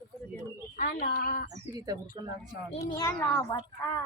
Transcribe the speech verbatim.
Ano? Ini ano, bata.